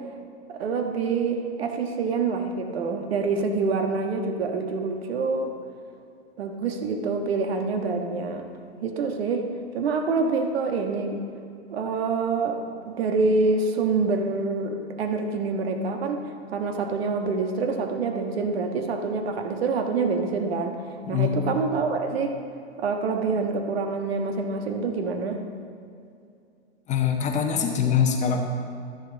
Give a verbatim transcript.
lebih efisien lah gitu. Dari segi warnanya juga lucu-lucu, bagus gitu, pilihannya banyak. Itu sih. Cuma aku lebih ke ini uh, dari sumber energi mereka kan, karena satunya mobil listrik, satunya bensin, berarti satunya pakai listrik, satunya bensin kan. Nah itu kamu tahu gak sih uh, kelebihan kekurangannya masing-masing itu gimana? Uh, katanya sih jelas kalau